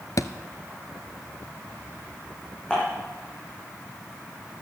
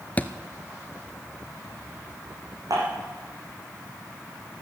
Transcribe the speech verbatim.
(no speech)